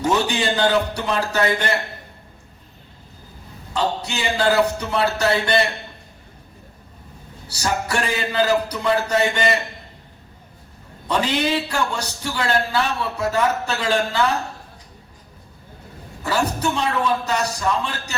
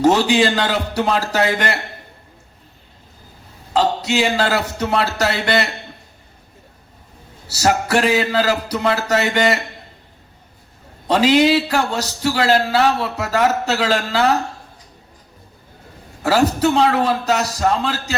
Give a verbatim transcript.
ಗೋಧಿಯನ್ನ ರಫ್ತು ಮಾಡ್ತಾ ಇದೆ, ಅಕ್ಕಿಯನ್ನ ರಫ್ತು ಮಾಡ್ತಾ ಇದೆ, ಸಕ್ಕರೆಯನ್ನ ರಫ್ತು ಮಾಡ್ತಾ ಇದೆ, ಅನೇಕ ವಸ್ತುಗಳನ್ನ ಪದಾರ್ಥಗಳನ್ನ ರಫ್ತು ಮಾಡುವಂತಹ ಸಾಮರ್ಥ್ಯ